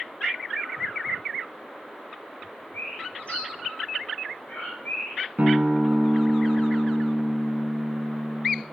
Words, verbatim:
(no speech)